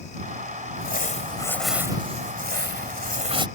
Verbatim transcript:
(no speech)